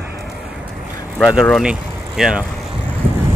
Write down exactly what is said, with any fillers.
Brother Ronnie. Yan o.